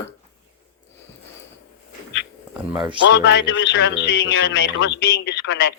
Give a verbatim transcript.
On March thirtieth. Well, by the way, sir, I'm seeing you and it was being disconnected.